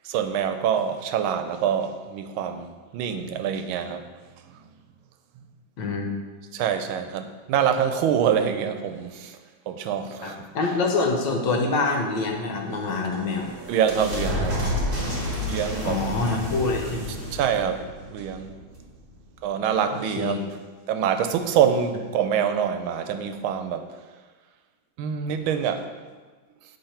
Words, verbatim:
ส่วนแมวก็ฉลาดแล้วก็มีความนิ่งอะไรอย่างเงี้ยครับอืมใช่ใช่ครับน่ารักทั้งคู่อะไรอย่างเงี้ยผมผมชอบครับงั้นแล้วส่วนส่วนตัวที่บ้านเลี้ยงไหมครับน้องหมากับน้องแมวเลี้ยงครับเลี้ยงครับเลี้ยงอ๋อทั้งคู่เลยใช่ครับเลี้ยงก็น่ารักดีครับแต่หมาจะซุกซนกว่าแมวหน่อยหมาจะมีความแบบอืมนิดนึงอ่ะ